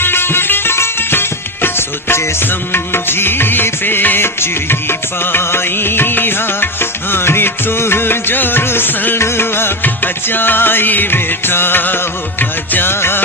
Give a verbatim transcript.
सोचे समझी बेच ही पाई हा हाणी तुझो रुसण अचाई वेठा हो अजा